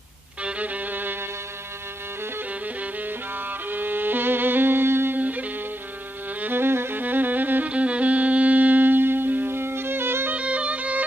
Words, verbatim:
(no speech)